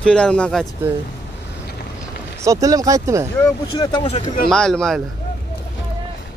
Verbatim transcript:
To'ylarimdan qaytibdi. Sotildim, qaytdimi? Yo'q, bu chunlar tomosha qilgan. Mayli, mayli.